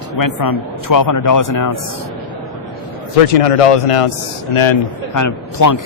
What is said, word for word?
went from twelve hundred dollars an ounce, thirteen hundred dollars an ounce, and then kind of plunk